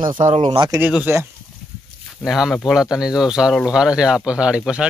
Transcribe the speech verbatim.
સારોલું નાખી દીધું છે ને સામે ભોળાતાની જો સારોલું હારે છે. આ પસાડી પસાડી